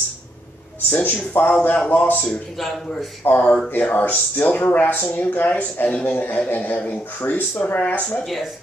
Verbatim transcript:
Since you filed that lawsuit, it got worse. Are are still harassing you guys and even and have increased the harassment? Yes.